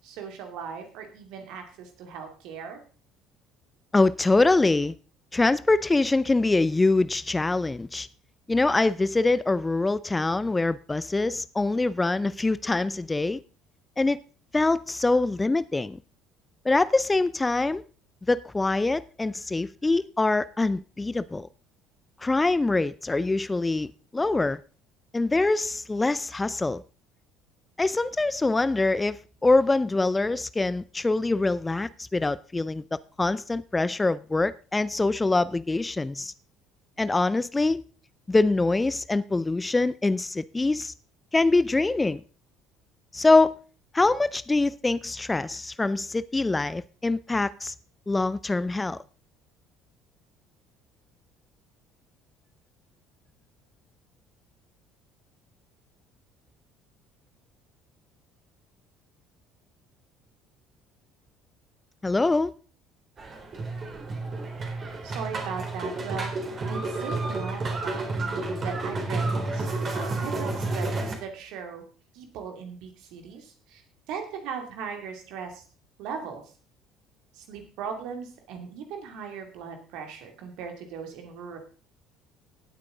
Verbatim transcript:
social life, or even access to healthcare? Oh, totally. Transportation can be a huge challenge. You know, I visited a rural town where buses only run a few times a day, and it felt so limiting. But at the same time, the quiet and safety are unbeatable. Crime rates are usually lower, and there's less hustle. I sometimes wonder if urban dwellers can truly relax without feeling the constant pressure of work and social obligations. And honestly, the noise and pollution in cities can be draining. So, how much do you think stress from city life impacts long term health? Hello? Sorry about that. Well, I'm seeing a lot of documentaries that I read about studies that show people in big cities tend to have higher stress levels, sleep problems, and even higher blood pressure compared to those in rural